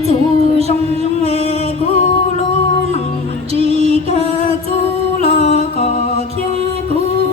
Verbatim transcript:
祖上为古路能知个祖老高天。